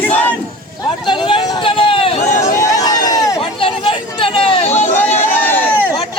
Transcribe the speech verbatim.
పంటలు వెంటనే పంటలు వెంటనే